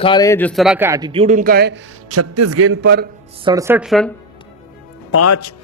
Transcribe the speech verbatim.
खा रहे हैं, जिस तरह का एटीट्यूड उनका है। छत्तीस गेंद पर सड़सठ रन, पांच